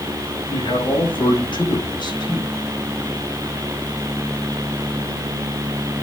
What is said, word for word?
He had all thirty-two of his teeth.